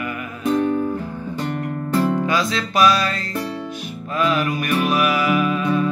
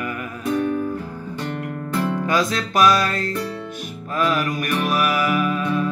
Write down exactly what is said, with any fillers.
trazer paz para o meu lar.